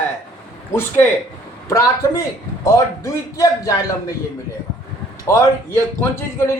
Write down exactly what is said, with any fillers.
है उसके प्राथमिक और द्वितीयक जाइलम में ये मिलेगा। और ये कौन चीज के लिए